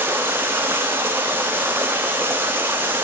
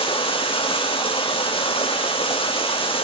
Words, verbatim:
(no speech)